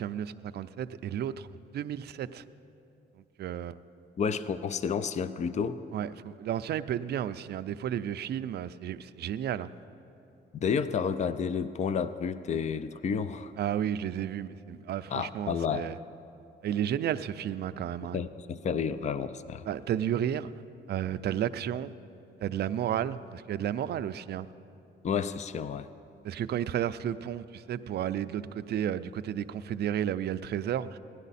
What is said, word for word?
en mille neuf cent cinquante-sept et l'autre en deux mille sept. Donc, euh, Ouais, je pense que c'est l'ancien plutôt. ouais, faut- l'ancien il peut être bien aussi, hein. Des fois, les vieux films, euh, c'est gé- c'est génial, hein. D'ailleurs, t'as regardé Le Pont, la Brute et le Truand. Ah oui, je les ai vus, mais c'est, ah, Ah, franchement, c'est, Allah, il est génial ce film, hein, quand même, hein. ça, ça fait rire vraiment ça. Ah, t'as du rire, euh, t'as de l'action, t'as de la morale, parce qu'il y a de la morale aussi, hein. Ouais, c'est sûr, ouais. Parce que quand ils traversent le pont, tu sais, pour aller de l'autre côté, euh, du côté des Confédérés, là où il y a le trésor,